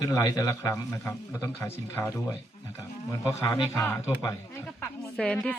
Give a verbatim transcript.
ขึ้นไลฟ์แต่ละครั้งนะครับเราต้องขายสินค้าด้วยนะครับเหมือนพ่อค้าแม่ค้าทั่วไปแสนที่